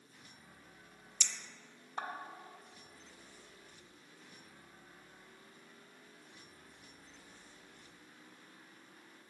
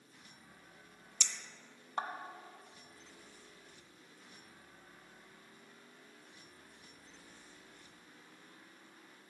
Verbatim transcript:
(no speech)